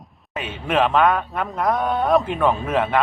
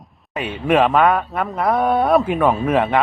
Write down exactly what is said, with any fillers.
เนื้อมางามๆพี่น้องเนื้องาม